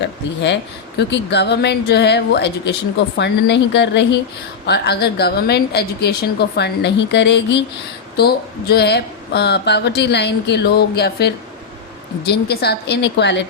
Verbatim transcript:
करती है, क्योंकि गवर्नमेंट जो है वो एजुकेशन को फंड नहीं कर रही, और अगर गवर्नमेंट एजुकेशन को फंड नहीं करेगी तो जो है पॉवर्टी लाइन के लोग या फिर जिनके साथ इनइक्वालिटी